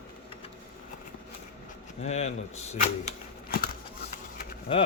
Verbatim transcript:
And let's see.